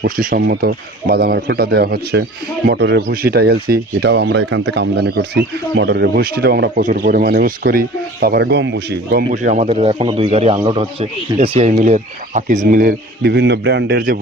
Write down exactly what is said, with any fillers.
পুষ্টিসম্মত বাদামের খোটা দেওয়া হচ্ছে। মটরের ভুসিটা এলসি, এটাও আমরা এখান থেকে আমদানি করছি। মটরের ভুসিটাও আমরা প্রচুর পরিমাণে ইউজ করি। তারপরে গম ভুসি, গম ভুসি আমাদের এখনও দুই গাড়ি আনলোড হচ্ছে এসিআই মিলের, আকিজ মিলের, বিভিন্ন ব্র্যান্ডের যে